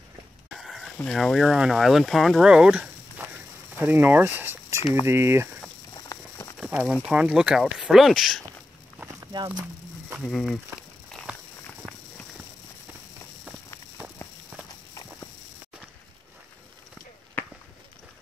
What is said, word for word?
Now we are on Island Pond Road, heading north to the Island Pond Lookout for lunch. Yum. Mm.